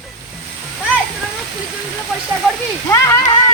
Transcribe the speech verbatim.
এই তোরা কি পরিষ্কার করবি? হ্যাঁ হ্যাঁ।